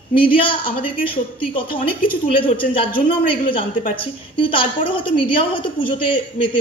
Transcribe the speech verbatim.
media আমাদেরকে সত্যি কথা অনেক কিছু তুলে ধরছেন, যার জন্য আমরা এগুলো জানতে পারছি, কিন্তু তারপরেও হয়তো মিডিয়াও হয়তো পুজোতে মেতে